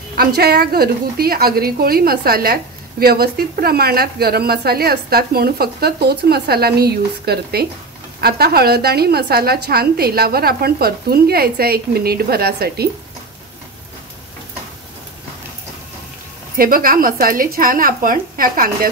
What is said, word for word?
आमच्या या घरगुती आगरी कोळी मसाल्यात व्यवस्थित प्रमाणात गरम मसाले असतात म्हणून फक्त तोच मसाला मी यूज करते। आता हळद आणि मसाला छान तेलावर आपण परतून घ्यायचा एक मिनिट भरासाठी। हे बघा मसाले छान आपण ह्या कांद्या